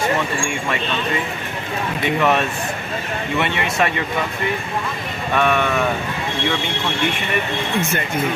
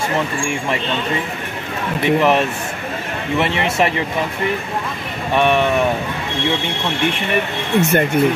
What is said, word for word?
I just want to leave my country because when you're inside your country, uh, you're being conditioned. Exactly.